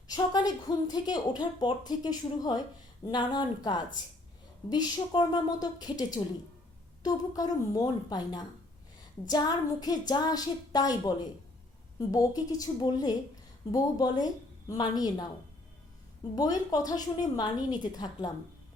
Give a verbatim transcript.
সকালে ঘুম থেকে ওঠার পর থেকে শুরু হয় নানান কাজ। বিশ্বকর্মা মতো খেটে চলি, তবু কারো মন পাই না। যার মুখে যা আসে তাই বলে। বউকে কিছু বললে বউ বলে মানিয়ে নাও। বউয়ের কথা শুনে মানিয়ে নিতে থাকলাম।